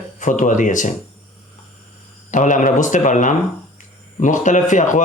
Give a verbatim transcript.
ফতোয়া দিয়েছেন। তাহলে আমরা বুঝতে পারলাম মুখতালিফ ফি আকওয়াল